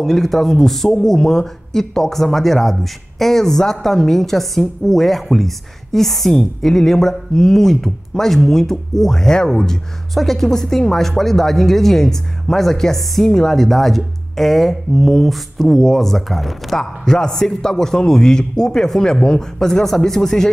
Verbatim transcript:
Nele que traz um Dulçor Gourmand e toques amadeirados. É exatamente assim o Hércules. E sim, ele lembra muito, mas muito o Harold. Só que aqui você tem mais qualidade de ingredientes, mas aqui a similaridade é monstruosa, cara. Tá, já sei que tu tá gostando do vídeo, o perfume é bom, mas eu quero saber se você já